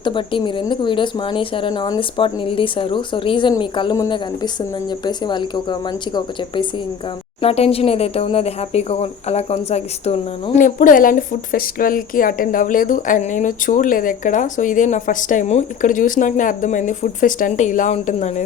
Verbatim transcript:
బట్టి మీరు ఎందుకు వీడియోస్ మానేశారని ఆన్ ది స్పాట్ నిలదీశారు. సో రీజన్ మీ కళ్ళు ముందే కనిపిస్తుందని చెప్పేసి వాళ్ళకి ఒక మంచిగా ఒక చెప్పేసి ఇంకా నా టెన్షన్ ఏదైతే ఉందో అది హ్యాపీగా అలా కొనసాగిస్తూ ఉన్నాను. నేను ఎప్పుడు ఎలాంటి ఫుడ్ ఫెస్టివల్కి అటెండ్ అవ్వలేదు అండ్ నేను చూడలేదు ఎక్కడ. సో ఇదే నా ఫస్ట్ టైము. ఇక్కడ చూసినాకనే అర్థమైంది ఫుడ్ ఫెస్ట్ అంటే ఇలా ఉంటుంది అనేది.